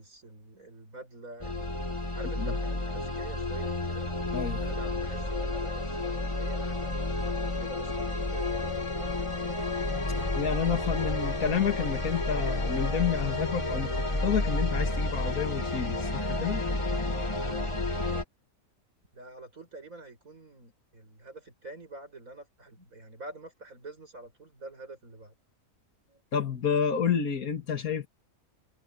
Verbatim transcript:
بس ال- البدله، عارف انت الحاجات الكلاسيكيه شويه كده. ايوه. انا بقى بحس ان انا بحس ان هي احلى كده، بس يعني انا افهم من كلامك انك انت من ضمن اهدافك او مخططاتك ان انت عايز تجيب عربيه مرسيدس، صح كده؟ ده على طول تقريبا هيكون الهدف التاني بعد اللي انا افتح ال- يعني بعد ما افتح البيزنس على طول، ده الهدف اللي بعده. طب آه، قول لي انت شايف